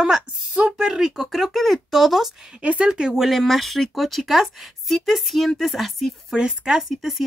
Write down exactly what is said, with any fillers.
Aroma súper rico. Creo que de todos es el que huele más rico, chicas. Si te sientes así fresca, si te sientes